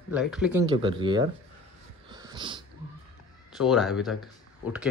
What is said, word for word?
Light flicking क्यों कर रही है यार? सो रहा है अभी तक, उठ के